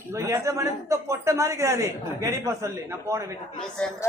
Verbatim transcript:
எஜமானு பொட்ட மாதிரி இருக்கிறாரு கெடி பசல்லு நான் போன வீட்டுக்கு